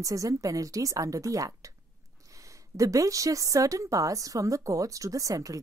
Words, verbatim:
and penalties under the Act. The bill shifts certain powers from the courts to the central